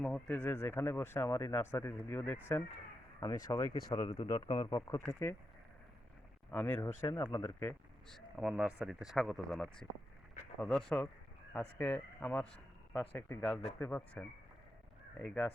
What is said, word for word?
মুহূর্তে যে যেখানে বসে আমার এই নার্সারির ভিডিও দেখছেন, আমি সবাইকে ষড়ঋতু ডট কমের পক্ষ থেকে আমির হোসেন আপনাদেরকে আমার নার্সারিতে স্বাগত জানাচ্ছি। দর্শক, আজকে আমার পাশে একটি গাছ দেখতে পাচ্ছেন। এই গাছ